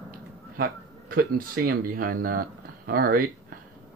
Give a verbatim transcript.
I couldn't see him behind that. Alright.